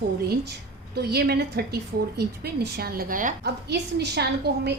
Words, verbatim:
Four inch. तो ये मैंने थर्टी फोर इंच पे निशान लगाया। अब इस निशान को हमें